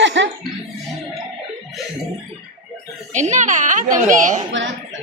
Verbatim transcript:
என்னடா தம்பி